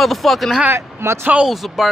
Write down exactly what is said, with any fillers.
motherfucking hot. My toes are burning.